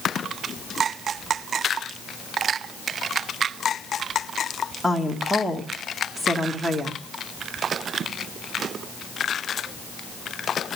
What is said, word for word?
I am cold, said Andrea.